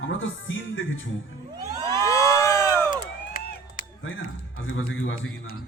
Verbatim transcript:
আমরা তো সিন দেখেছি ওখানে, তাই না? আশেপাশে কেউ আছে কিনা